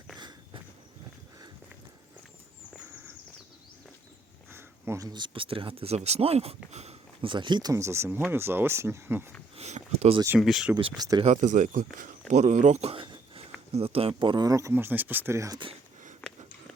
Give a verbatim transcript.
Можна спостерігати за весною, за літом, за зимою, за осінь. Ну, хто за чим більше любить спостерігати, за якою порою року, за тою порою року можна і спостерігати.